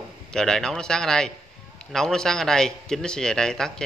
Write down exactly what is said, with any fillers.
chờ đợi nấu nó sáng ở đây, nấu nó sáng ở đây, chín nó sẽ về đây tắt cho